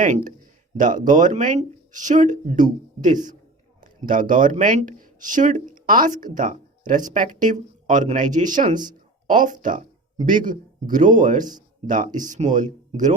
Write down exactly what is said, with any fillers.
The government should do this. The government should ask the respective organizations of the big growers, the small growers,